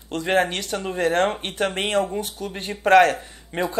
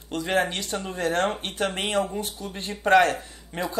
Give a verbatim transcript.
os veranistas no verão e também alguns clubes de praia. Meu